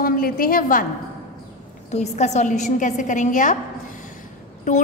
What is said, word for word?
हम लेते हैं वन, तो इसका सॉल्यूशन कैसे करेंगे आप,